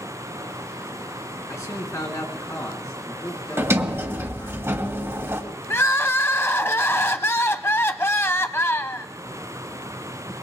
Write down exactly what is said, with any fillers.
I soon found out the cause.